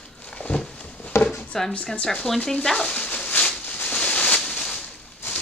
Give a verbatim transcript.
So I'm just gonna start pulling things out.